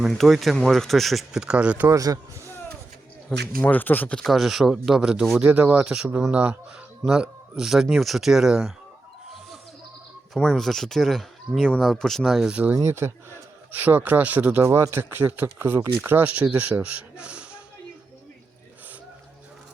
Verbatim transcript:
Коментуйте, може хтось щось підкаже теж. Може хтось що підкаже, що добре до води давати, щоб вона, вона за днів чотири, по-моєму за чотири дні вона починає зеленіти. Що краще додавати, як так казав, і краще, і дешевше.